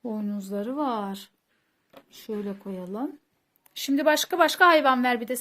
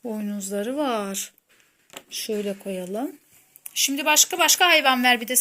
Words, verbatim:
boynuzları var. Şöyle koyalım. Şimdi başka başka hayvan ver bir de.